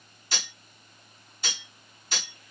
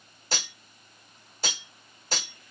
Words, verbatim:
(no speech)